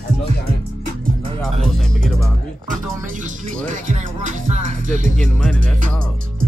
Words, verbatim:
I know y'all I know y'all folks ain't forget about me. Well, I just been getting money, that's all.